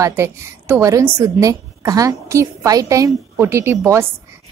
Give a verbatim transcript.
बात है। तो वरुण सूद ने कहा कि फाइव टाइम ओटीटी बॉस